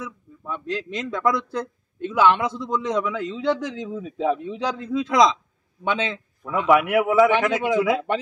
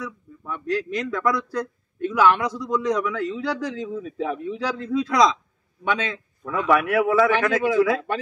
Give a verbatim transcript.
Main ব্যাপার হচ্ছে এগুলো আমরা শুধু বললেই হবে না, ইউজারদের রিভিউ নিতে হবে। ইউজার রিভিউ ছাড়া মানে বানিয়ে বলার এখানে কিছু নেই।